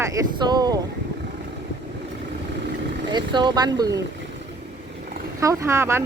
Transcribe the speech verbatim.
เอสโซเอสโซบ้านบึงเข้าท่าบ้าน